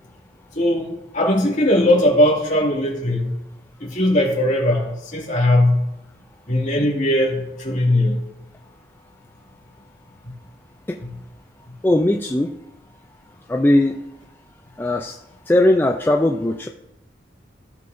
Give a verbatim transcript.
So I've been thinking a lot about travel lately. It feels like forever since I have been anywhere truly new. Oh, me too. I'll be uh, staring at travel brochure